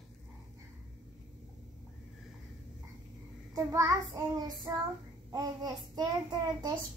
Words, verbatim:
The boss in the show is still the district.